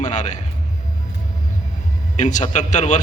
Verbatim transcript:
मना रहे हैं। इन सतहत्तर वर्ष